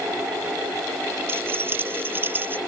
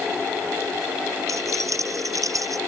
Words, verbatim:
(no speech)